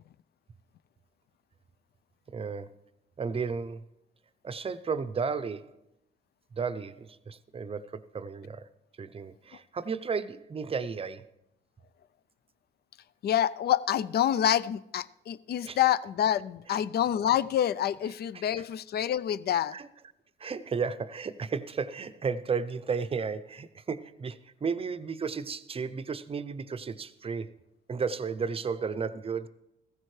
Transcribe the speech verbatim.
Yeah. And then, aside from Dali, Dali is just I'm not quite familiar. Treating. Have you tried Meet A I? Yeah, well, I don't like I- it- is that that I don't like it. I, I feel very frustrated with that. Yeah, I tried, I tried Meet A I. Be- maybe because it's cheap, because maybe because it's free, and that's why the results are not good.